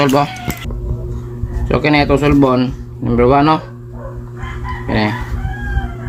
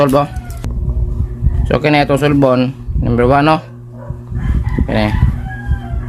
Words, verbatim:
Solbo. So kini itong sulbon number one no. Okay.